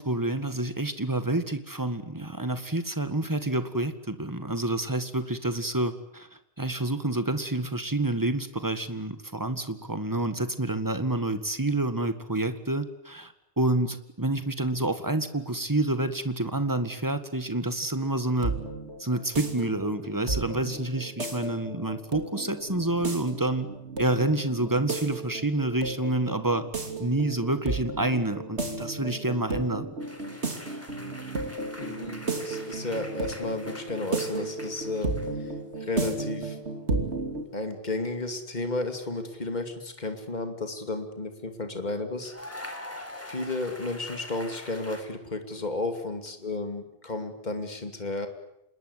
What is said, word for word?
Problem, dass ich echt überwältigt von, ja, einer Vielzahl unfertiger Projekte bin. Also, das heißt wirklich, dass ich so ja, ich versuche in so ganz vielen verschiedenen Lebensbereichen voranzukommen, ne, und setze mir dann da immer neue Ziele und neue Projekte. Und wenn ich mich dann so auf eins fokussiere, werde ich mit dem anderen nicht fertig und das ist dann immer so eine so eine Zwickmühle irgendwie, weißt du? Dann weiß ich nicht richtig, wie ich meinen meinen Fokus setzen soll und dann, ja, renne ich in so ganz viele verschiedene Richtungen, aber nie so wirklich in eine und das würde ich gerne mal ändern. Das ist ja erstmal würde ich gerne äußern, dass das äh, relativ ein gängiges Thema ist, womit viele Menschen zu kämpfen haben, dass du damit auf jeden Fall nicht alleine bist. Viele Menschen stauen sich gerne mal viele Projekte so auf und ähm, kommen dann nicht hinterher.